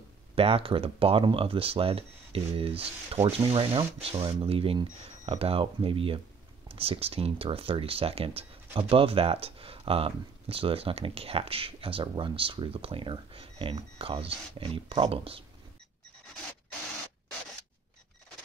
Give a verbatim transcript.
back or the bottom of the sled is towards me right now. So I'm leaving about maybe a sixteenth or a thirty-second above that, um, so that it's not going to catch as it runs through the planer and cause any problems.